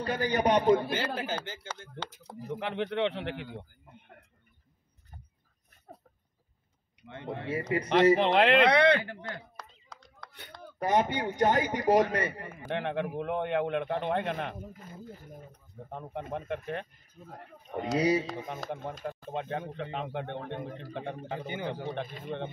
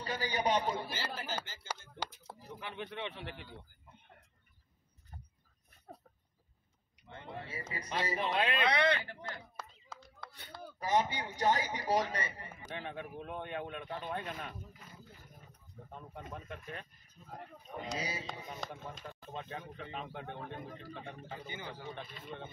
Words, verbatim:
দোকান ভিতরে অছেন দেখি দিও ये फिर से काफी ऊंचाई थी बॉल में। अगर बोलो या वो लड़का तो आएगा ना दुकान उकान बंद करके और ये दुकान उकान बंद करने के बाद जाकर उसका काम कर दे।